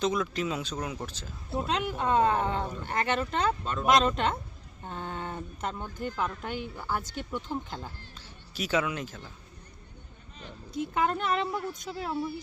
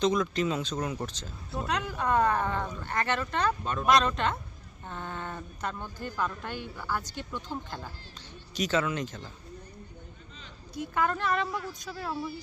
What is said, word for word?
কতগুলো টিম অংশগ্রহণ করছে? টোটাল এগারোটা বারোটা, তার মধ্যে বারোটাই আজকে প্রথম খেলা। কি কারণে খেলা? কি কারণে আরামবাগ উৎসবের অঙ্গ